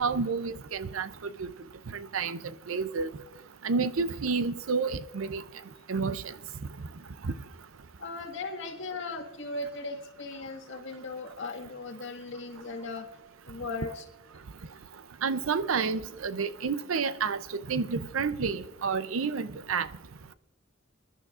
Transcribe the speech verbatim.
how movies can transport you to different times and places and make you feel so many em- emotions. Uh, they're like a curated experience, a window uh, into other lives and uh, worlds. And sometimes uh, they inspire us to think differently or even to act.